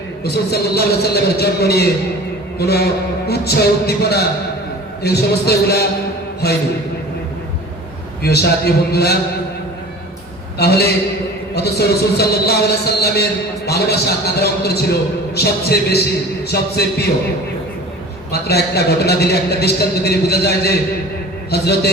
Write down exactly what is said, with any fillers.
রাসূল সাল্লাল্লাহু আলাইহি ওয়াসাল্লামের জন্ম নিয়ে কোনো উৎসাহ উদ্দীপনা এই সমস্ত এগুলা হয়নি। প্রিয় সাথী বন্ধুরা, তাহলে অথচ রাসূল সাল্লাল্লাহু আলাইহি ওয়াসাল্লামের ভালোবাসা তাদের অন্তরে ছিল সবচেয়ে বেশি, সবচেয়ে প্রিয়। মাত্র একটা ঘটনা দিলে, একটা দৃষ্টান্ত দিলে বোঝা যায় যে হযরতে